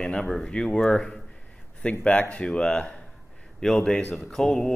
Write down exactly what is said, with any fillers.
A number of you were, think back to uh, the old days of the Cold War.